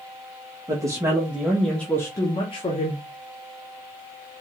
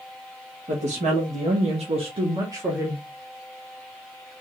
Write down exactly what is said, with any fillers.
But the smell of the onions was too much for him.